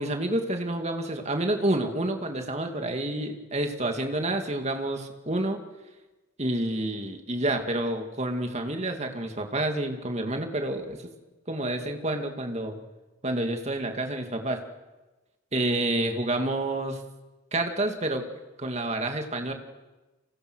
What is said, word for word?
Mis amigos casi no jugamos eso. A menos uno, uno cuando estamos por ahí esto, haciendo nada, sí jugamos uno y, y ya, pero con mi familia, o sea, con mis papás y con mi hermano, pero eso es como de vez en cuando, cuando, cuando yo estoy en la casa de mis papás. Eh, jugamos cartas, pero con la baraja española.